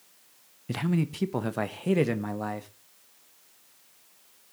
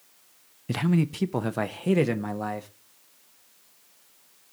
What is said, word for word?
Yet how many people have I hated in my life?